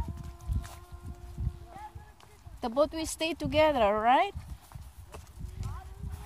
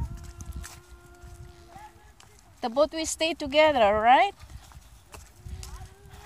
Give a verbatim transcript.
The boat will stay together, right?